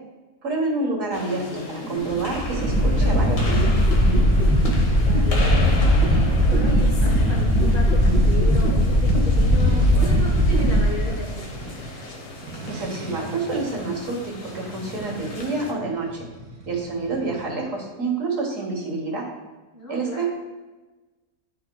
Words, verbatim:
Prueba en un lugar abierto para comprobar que se escucha varios. El silbato suele ser más útil porque funciona de día o de noche y el sonido viaja lejos, incluso sin visibilidad. El espejo